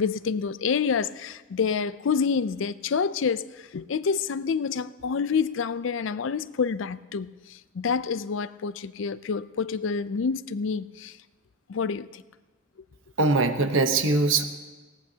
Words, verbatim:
visiting those areas, their cuisines, their churches. It is something which I'm always grounded and I'm always pulled back to. That is what Portugal, Portugal means to me. What do you think? Oh my goodness, you